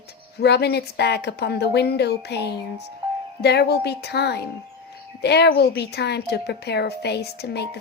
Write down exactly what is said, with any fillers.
rubbing its back upon the window panes. There will be time. There will be time to prepare a face to make the